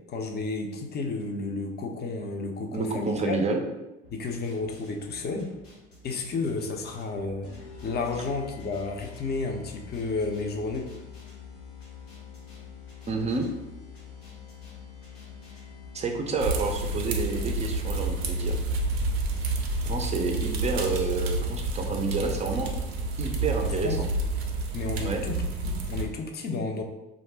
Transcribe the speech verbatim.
quand je vais quitter le, le- le cocon, euh, le cocon Le cocon familial familial. et que je vais me retrouver tout seul, est-ce que euh, ça sera euh, l'argent qui va rythmer un petit peu euh, mes journées? Mhm. Ça, écoute, ça va falloir se poser des, des questions, j'ai envie de te dire. Non, c'est hyper. Euh, je pense que tu es en train de me dire là, c'est vraiment hyper intéressant. Mais on est Ouais. tout, on est tout petit dans, dans